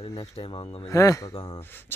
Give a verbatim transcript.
Next time आऊंगा मैं। कहाँ